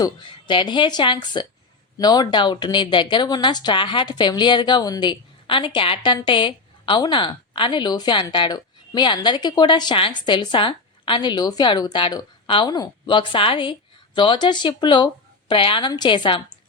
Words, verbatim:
Red hair thanks. No doubt నీ దగ్గర ఉన్న స్ట్రా హ్యాట్ ఫెమిలియర్గా ఉంది అని క్యాట్ అంటే, అవునా అని లూఫీ అంటాడు. మీ అందరికీ కూడా షాంక్స్ తెలుసా అని లూఫీ అడుగుతాడు. అవును, ఒకసారి రోజర్ షిప్లో ప్రయాణం చేశాం.